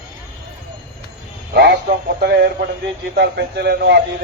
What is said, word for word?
రాష్ట్రం కొత్తగా ఏర్పడింది, జీతాలు పెంచలేను అది